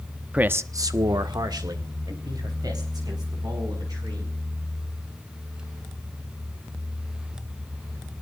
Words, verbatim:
Pris swore harshly and beat her fists against the bole of a tree.